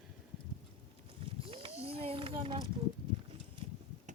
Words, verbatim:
Mira, eu não vou mais tudo.